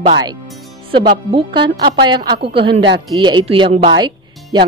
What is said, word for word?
baik. Sebab bukan apa yang aku kehendaki, yaitu yang baik, yang